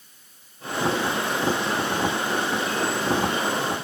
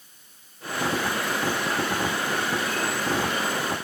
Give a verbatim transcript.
(no speech)